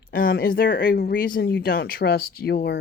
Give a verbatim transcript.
Um, is there a reason you don't trust your